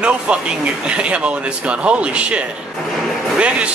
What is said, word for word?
No fucking ammo in this gun. Holy shit. We actually just